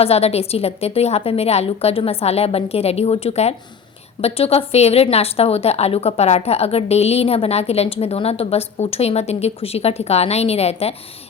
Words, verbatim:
ज़्यादा टेस्टी लगते हैं। तो यहाँ पे मेरे आलू का जो मसाला है बन के रेडी हो चुका है। बच्चों का फेवरेट नाश्ता होता है आलू का पराठा। अगर डेली इन्हें बना के लंच में दो ना तो बस पूछो ही मत, इनकी खुशी का ठिकाना ही नहीं रहता है।